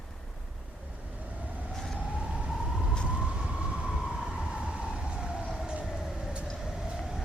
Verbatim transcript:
(no speech)